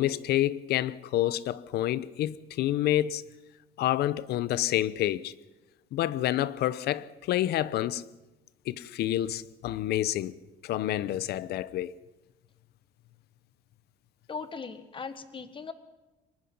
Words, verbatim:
Mistake can cost a point if teammates aren't on the same page. But when a perfect play happens, it feels amazing, tremendous at that way. Totally. And speaking